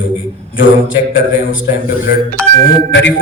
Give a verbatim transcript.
जो हम चेक कर रहे हैं उस टाइम पे ब्लड